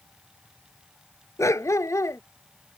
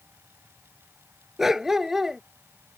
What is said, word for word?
(no speech)